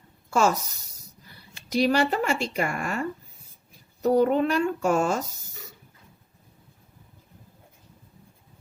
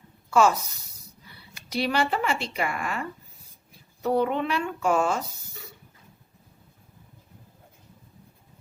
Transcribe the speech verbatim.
cos. Di matematika, turunan cos